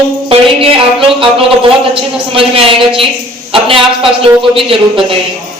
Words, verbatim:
पढ़ेंगे आप लोग, आप लोगों को बहुत अच्छे से समझ में आएगा चीज। अपने आसपास लोगों को भी जरूर बताइए।